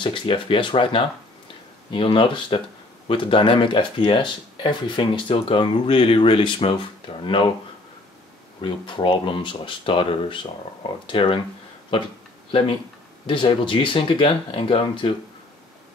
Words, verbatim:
sixty F P S right now. And you'll notice that with the dynamic F P S everything is still going really really smooth. There are no real problems or stutters or, or tearing. But let me disable G-Sync again and going to